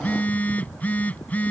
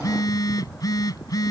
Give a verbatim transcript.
(no speech)